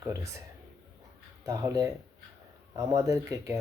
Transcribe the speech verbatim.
করেছে। তাহলে আমাদেরকে কেন